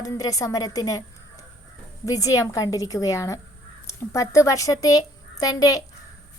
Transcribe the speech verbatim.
സ്വാതന്ത്ര്യ സമരത്തിന് വിജയം കണ്ടിരിക്കുകയാണ്. പത്ത് വർഷത്തെ തൻ്റെ